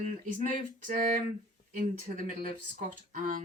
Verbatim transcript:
He's moved um, into the middle of Scott and